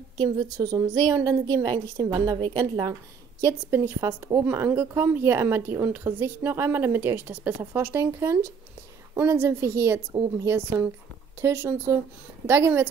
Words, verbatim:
gehen wir zu so einem See und dann gehen wir eigentlich den Wanderweg entlang. Jetzt bin ich fast oben angekommen. Hier einmal die untere Sicht noch einmal, damit ihr euch das besser vorstellen könnt. Und dann sind wir hier jetzt oben. Hier ist so ein Tisch und so. Und da gehen wir jetzt